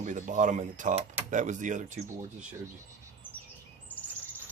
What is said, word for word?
Be the bottom and the top. That was the other two boards I showed you.